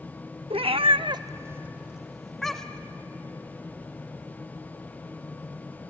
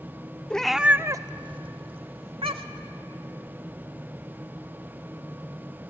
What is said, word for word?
(no speech)